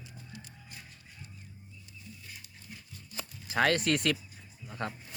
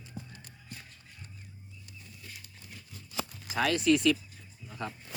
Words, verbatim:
ใช้สี่สิบนะครับ